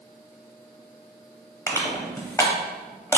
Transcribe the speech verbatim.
(no speech)